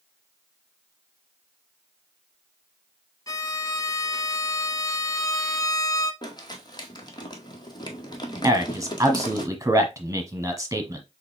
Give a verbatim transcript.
Eric is absolutely correct in making that statement.